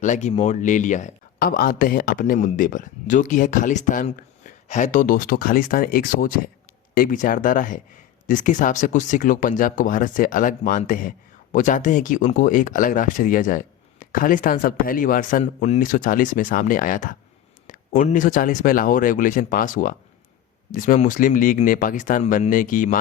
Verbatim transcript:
अलग ही मोड़ ले लिया है। अब आते हैं अपने मुद्दे पर, जो कि है खालिस्तान है। तो दोस्तों खालिस्तान एक सोच है, एक विचारधारा है, जिसके हिसाब से कुछ सिख लोग पंजाब को भारत से अलग मानते हैं। वो चाहते हैं कि उनको एक अलग राष्ट्र दिया जाए। खालिस्तान शब्द पहली बार सन उन्नीस सौ चालीस में सामने आया था। उन्नीस सौ चालीस में लाहौर रेगुलेशन पास हुआ, जिसमें मुस्लिम लीग ने पाकिस्तान बनने की